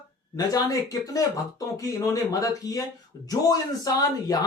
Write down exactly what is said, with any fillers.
न जाने कितने भक्तों की इन्होंने मदद की है। जो इंसान यहां